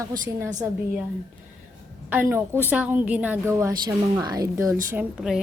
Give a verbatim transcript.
Ako sinasabihan, ano, kusa akong ginagawa siya mga idol. Syempre,